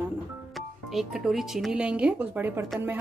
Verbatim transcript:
एक कटोरी चीनी लेंगे, उस बड़े बर्तन में